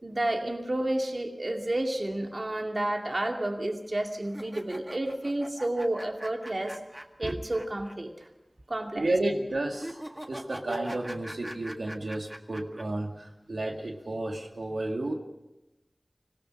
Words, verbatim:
The improvisation on that album is just incredible. It feels so effortless yet so complete, complex. Really does. It's the kind of music you can just put on, let it wash over you.